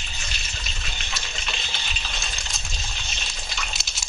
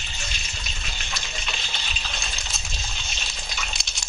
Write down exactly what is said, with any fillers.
(no speech)